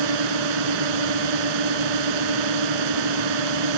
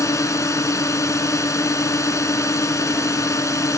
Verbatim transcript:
(no speech)